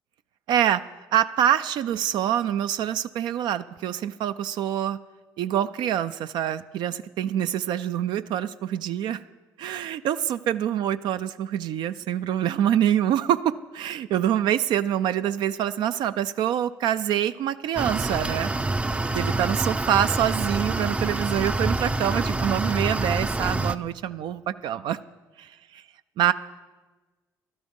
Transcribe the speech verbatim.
É, a parte do sono, meu sono é super regulado, porque eu sempre falo que eu sou igual criança, essa criança que tem necessidade de dormir oito horas por dia. Eu super durmo oito horas por dia, sem problema nenhum. Eu durmo bem cedo, meu marido às vezes fala assim: "Nossa senhora, parece que eu casei com uma criança, né". Ele tá no sofá sozinho vendo televisão e eu tô indo pra cama tipo nove e meia, dez, "Ah, boa noite amor, vou pra cama". Ma